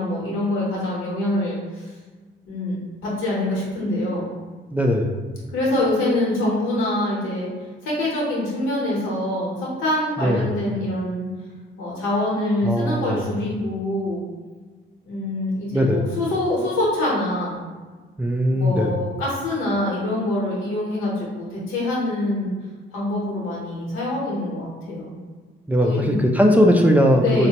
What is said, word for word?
뭐 이런 거에 가장 영향을 음 받지 않을까 싶은데요. 네네. 그래서 요새는 정부나 이제 세계적인 측면에서 석탄 네. 관련된 이런 어 자원을 쓰는 걸 아. 줄이고 음 이제 뭐 네네. 수소 수소차나 음 네. 뭐 가스나 이런 거를 이용해 가지고 대체하는 방법으로 많이 사용하고 있는 것 같아요. 네 맞아요. 뭐 사실 그 탄소 배출량을 네.